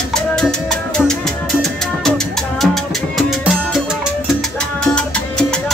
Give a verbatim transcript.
(no speech)